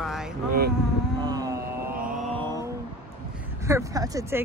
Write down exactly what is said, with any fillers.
Right. Aww. We're about to take